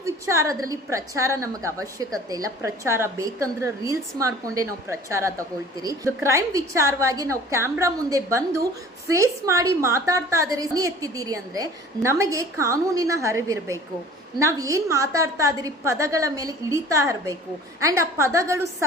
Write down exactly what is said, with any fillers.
ವಿಚಾರದಲ್ಲಿ ಪ್ರಚಾರ ನಮಗೆ ಅವಶ್ಯಕತೆ ಇಲ್ಲ. ಪ್ರಚಾರ ಬೇಕಂದ್ರೆ ರೀಲ್ಸ್ ಮಾಡ್ಕೊಂಡೆ ನಾವು ಪ್ರಚಾರ ತಗೊಳ್ತೀರಿ. ಕ್ರೈಮ್ ವಿಚಾರವಾಗಿ ನಾವು ಕ್ಯಾಮ್ರಾ ಮುಂದೆ ಬಂದು ಫೇಸ್ ಮಾಡಿ ಮಾತಾಡ್ತಾ ಇದ್ದೀರಿ ಎತ್ತಿದ್ದೀರಿ ಅಂದ್ರೆ ನಮಗೆ ಕಾನೂನಿನ ಅರಿವಿರಬೇಕು. ನಾವ್ ಏನ್ ಮಾತಾಡ್ತಾ ಇದೀರಿ ಪದಗಳ ಮೇಲೆ ಹಿಡಿತಾ ಇರಬೇಕು. ಅಂಡ್ ಆ ಪದಗಳು